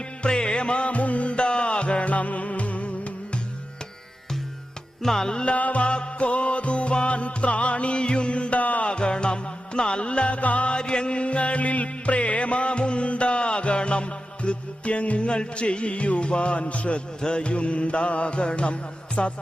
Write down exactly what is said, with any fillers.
പ്രേമമുണ്ടാകണം. നല്ല വാക്കോതുവാൻ ത്രാണിയുണ്ടാകണം. നല്ല കാര്യങ്ങളിൽ പ്രേമമുണ്ടാകണം. കൃത്യങ്ങൾ ചെയ്യുവാൻ ശ്രദ്ധയുണ്ടാകണം.